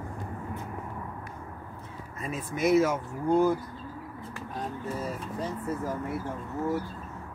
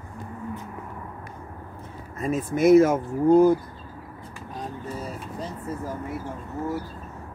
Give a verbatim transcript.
And it's made of wood, and the fences are made of wood.